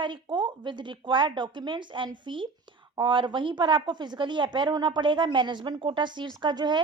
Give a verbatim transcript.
तारीख को with required documents and fee, और वहीं पर आपको फिजिकली अपेयर होना पड़ेगा। मैनेजमेंट कोटा सीट्स का जो है